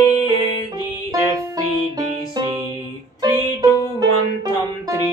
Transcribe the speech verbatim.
A, G, F, E, D, C. Three, two, one, thumb, three.